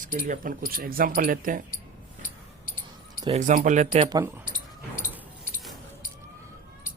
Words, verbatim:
इसके लिए अपन कुछ एग्जांपल लेते हैं। तो एग्जांपल लेते हैं अपन